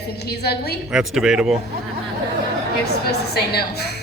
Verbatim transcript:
Think he's ugly? That's debatable. You're supposed to say no.